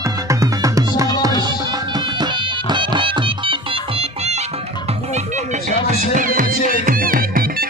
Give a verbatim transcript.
शाबाश शाबाश